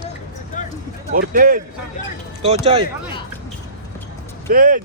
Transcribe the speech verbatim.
fourteen. Tochay. ten.